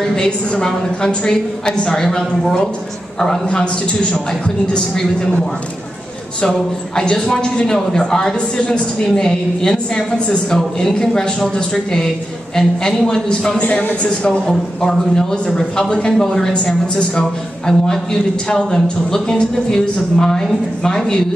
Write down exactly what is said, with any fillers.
bases around the country, I'm sorry, around the world, are unconstitutional. I couldn't disagree with him more. So I just want you to know there are decisions to be made in San Francisco, in Congressional District A, and anyone who's from San Francisco or, or who knows a Republican voter in San Francisco, I want you to tell them to look into the views of mine, my views,